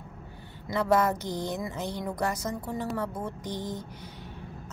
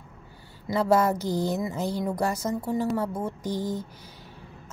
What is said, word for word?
na bagin ay hinugasan ko ng mabuti